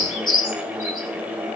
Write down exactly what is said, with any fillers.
(no speech)